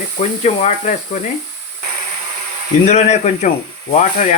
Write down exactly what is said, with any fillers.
కొంచెం వాటర్ వేసుకొని ఇందులోనే కొంచెం వాటర్